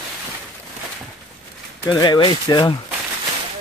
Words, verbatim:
Go the right way still.